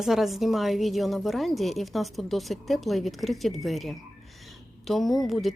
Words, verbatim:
Зараз знімаю відео на веранді, і в нас тут досить тепло і відкриті двері. Тому буде